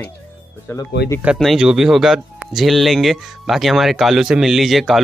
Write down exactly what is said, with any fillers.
तो चलो कोई दिक्कत नहीं, जो भी होगा झेल लेंगे। बाकी हमारे कालू से मिल लीजिए। कालू